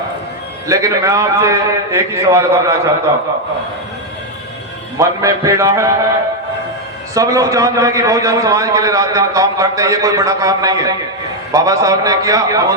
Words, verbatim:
लेकिन मैं आपसे एक ही सवाल करना चाहता हूं। मन में पीड़ा है, सब लोग जानते हैं कि बहुजन समाज के लिए रात दिन काम करते हैं, ये कोई बड़ा काम नहीं है। बाबा साहब ने किया।